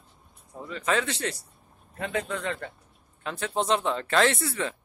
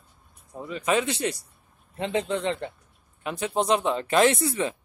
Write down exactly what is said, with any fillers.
Sabri, qayerda ishlaysiz? Konfet bozorda. Konfet bozorda. Gaysizmi?